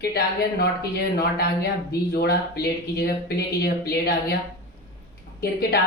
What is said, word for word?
kit आ गया, not की जगह नॉट आ गया, बी जोड़ा, प्लेट की जगह प्ले की जगह प्लेट आ गया, क्रिकेट आ